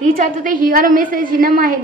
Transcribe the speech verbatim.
Reach out to the Here a message in my